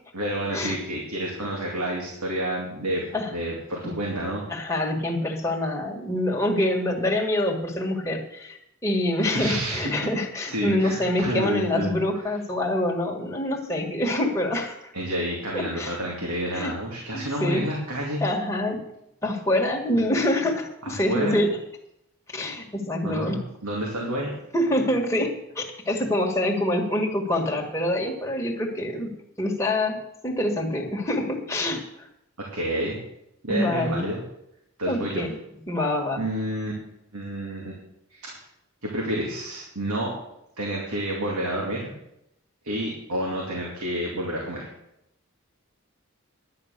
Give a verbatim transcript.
Pero sí, que quieres conocer la historia de, de por tu cuenta, ¿no? Ajá, de que en persona, no, aunque da- daría miedo por ser mujer. Y Sí, no sé, me queman en las justo. brujas o algo, ¿no? No, no sé, pero Ella ahí caminando toda tranquila y de la nada, "Ush, ¿qué hace una mujer en la sí, calle? ajá, afuera. Sí, sí, ¿Afuera? sí, exactamente. ¿Dónde está tu baño?". Sí, eso como sería como el único contra, pero de ahí en fuera yo creo que está, está interesante. Ok, bien, bien, Vale, válido. Entonces voy ok, yo. va, va, va. Mm, mm, ¿Qué prefieres? ¿No tener que volver a dormir y o no tener que volver a comer?